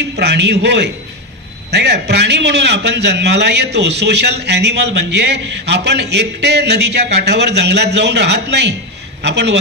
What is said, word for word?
प्राणी होय, नाही काय. प्राणी म्हणून आपण जन्माला येतो. सोशल ॲनिमल म्हणजे आपण एकटे नदीच्या काठावर जंगलात जाऊन राहत नाही. आपण